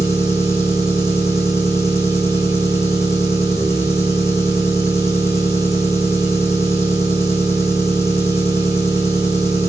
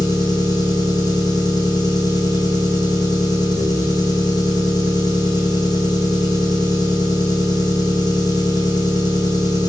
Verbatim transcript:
(no speech)